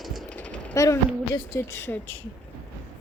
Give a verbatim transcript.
Peron dwudziesty trzeci.